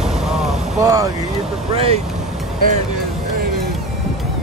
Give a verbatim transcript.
Oh, fuck, he hit the brake. There it is.